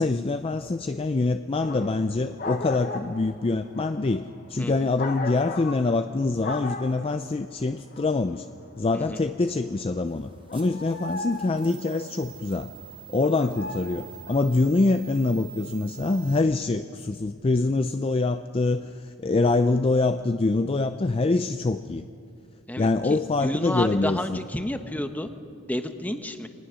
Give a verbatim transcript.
Yüzüklerin Efendisi'ni çeken yönetmen de bence o kadar büyük bir yönetmen değil. Çünkü hani adamın diğer filmlerine baktığınız zaman Yüzüklerin Efendisi şeyini tutturamamış. Zaten tekte çekmiş adam onu. Ama Yüzüklerin Efendisi'nin kendi hikayesi çok güzel. Oradan kurtarıyor. Ama Dune'un yönetmenine bakıyorsun mesela, her işi kusursuz. Prisoners'ı da o yaptı, Arrival'da o yaptı, Dune'u da o yaptı. Her işi çok iyi. Evet, yani o farkı da görebiliyorsun. Daha önce kim yapıyordu? David Lynch mi?